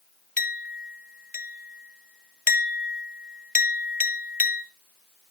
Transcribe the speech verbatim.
(no speech)